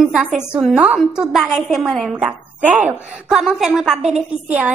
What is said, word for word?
ça c'est son nom, tout bagay c'est moi-même qui fait. Comment fait moi pas bénéficier